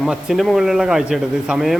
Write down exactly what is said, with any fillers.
മച്ചിൻ്റെ മുകളിലുള്ള കാഴ്ച എടുത്ത് സമയം